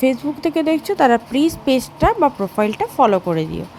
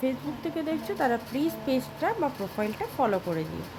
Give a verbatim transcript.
Facebook থেকে দেখছো তারা প্লিজ পেজটা বা প্রোফাইলটা ফলো করে দিও।